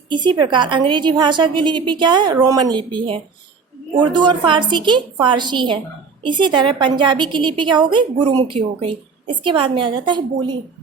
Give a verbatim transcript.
इसी प्रकार अंग्रेजी भाषा की लिपि क्या है? रोमन लिपि है। उर्दू और फारसी की फारसी है। इसी तरह पंजाबी की लिपि क्या हो गई? गुरुमुखी हो गई। इसके बाद में आ जाता है बोली।